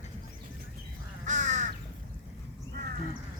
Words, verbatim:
(no speech)